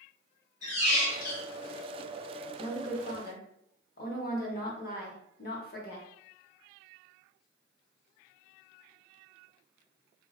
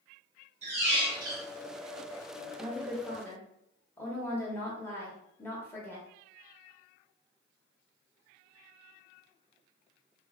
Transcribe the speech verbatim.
Madhuripanda. Onuwanda not lie, not forget.